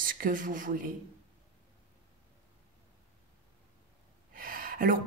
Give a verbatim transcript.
ce que vous voulez. Alors